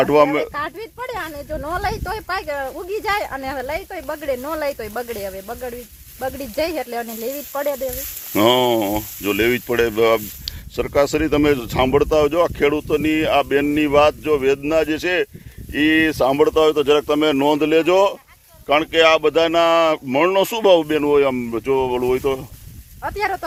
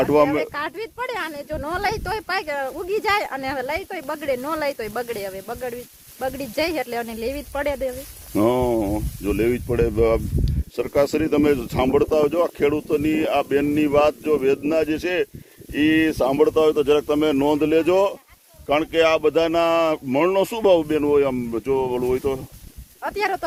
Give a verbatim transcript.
કાઢવી જ પડે આને, જો નો લઈ તોય પાક ઉગી જાય અને હવે લઈ તોય બગડે, નો લઈ તોય બગડે. હવે બગડવી બગડી જ જાય એટલે આને લેવી જ પડે. હા, જો લેવી જ પડે. સરકારશ્રી તમે સાંભળતા હોય, જો આ ખેડૂતોની આ બેનની વાત, જો વેદના જે છે એ સાંભળતા હોય તો જરાક તમે નોંધ લેજો. કારણ કે આ બધાના મણનો શું ભાવ બેન હોય આમ જો ઓલું હોય તો અત્યારે